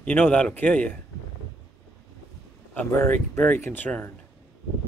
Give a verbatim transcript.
You know that'll kill you. I'm very, very concerned.